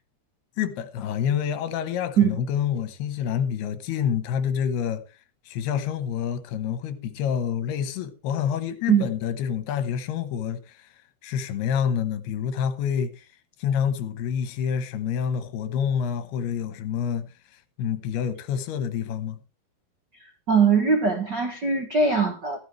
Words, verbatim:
日本啊，因为澳大利亚可能嗯跟我新西兰比较近，它的这个学校生活可能会比较类似。我很好奇日本嗯的这种大学生活是什么样的呢？比如他会经常组织一些什么样的活动啊，或者有什么嗯比较有特色的地方吗？呃，日本它是这样的。